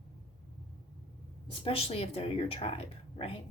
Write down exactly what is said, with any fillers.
especially if they're your tribe, right?